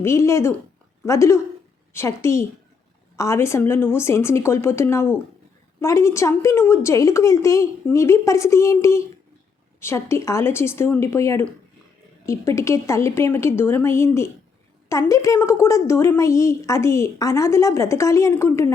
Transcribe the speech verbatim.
వీల్లేదు, వదులు. శక్తి, ఆవేశంలో నువ్వు సెన్స్ని కోల్పోతున్నావు. వాడిని చంపి నువ్వు జైలుకు వెళ్తే నీవి పరిస్థితి ఏంటి? శక్తి ఆలోచిస్తూ ఉండిపోయాడు. ఇప్పటికే తల్లి ప్రేమకి దూరం అయ్యింది, తండ్రి ప్రేమకు కూడా దూరం అయ్యి అది అనాథలా బ్రతకాలి అనుకుంటున్నా.